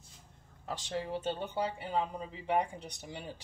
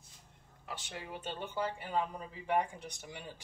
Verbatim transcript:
I'll show you what they look like, and I'm going to be back in just a minute.